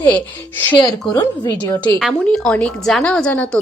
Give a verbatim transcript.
Share করুন ভিডিওটি। এমনই অনেক জানা অজানা